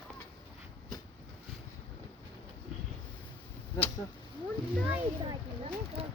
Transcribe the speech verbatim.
Nasıl?